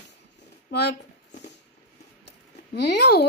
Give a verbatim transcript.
Like, no